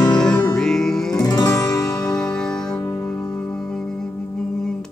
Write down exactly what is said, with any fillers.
(no speech)